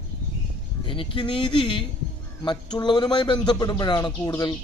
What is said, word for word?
എനിക്ക് നീതി മറ്റുള്ളവരുമായി ബന്ധപ്പെടുമ്പോഴാണ് കൂടുതൽ